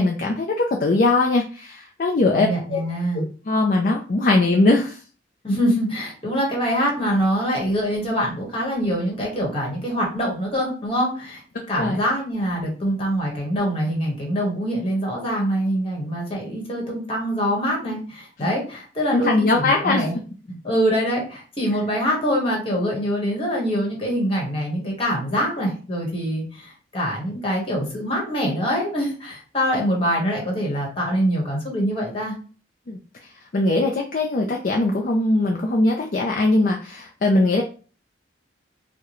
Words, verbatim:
Mình cảm thấy nó rất là tự do nha, nó vừa êm Công nhận nha. tự do mà nó cũng hoài niệm nữa. Đúng là cái bài hát mà nó lại gợi lên cho bạn cũng khá là nhiều những cái, kiểu, cả những cái hoạt động nữa cơ, đúng không? Đúng Cảm rồi. giác như là được tung tăng ngoài cánh đồng này, hình ảnh cánh đồng cũng hiện lên rõ ràng này, hình ảnh mà chạy đi chơi tung tăng gió mát này. Đấy, tức là Âm đôi thanh khi gió chỉ một mát cái ha. bài ừ, đấy, đấy, chỉ một bài hát thôi mà, kiểu, gợi nhớ đến rất là nhiều những cái hình ảnh này, những cái cảm giác này, rồi thì cả những cái, kiểu, sự mát mẻ nữa ấy. Sao lại một bài nó lại có thể là tạo nên nhiều cảm xúc đến như vậy ta? Ừm, mình nghĩ là chắc cái người tác giả mình cũng không mình cũng không nhớ tác giả là ai nhưng mà, ờ, mình nghĩ là